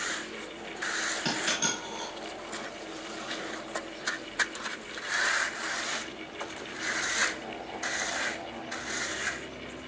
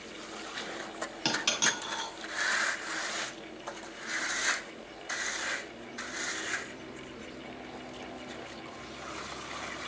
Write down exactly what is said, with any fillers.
(no speech)